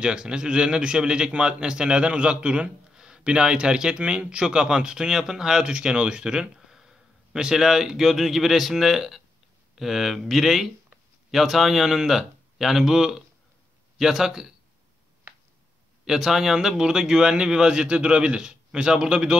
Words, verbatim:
yapacaksınız. Üzerine düşebilecek nesnelerden uzak durun. Binayı terk etmeyin. Çök kapan tutun yapın. Hayat üçgeni oluşturun. Mesela gördüğünüz gibi resimde e, birey yatağın yanında. Yani bu yatak yatağın yanında burada güvenli bir vaziyette durabilir. Mesela burada bir